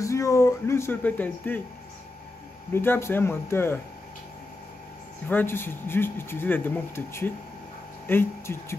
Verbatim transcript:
Lui seul peut t'aider. Le diable, c'est un menteur. Il va juste utiliser les démons pour te tuer. Et tu, tu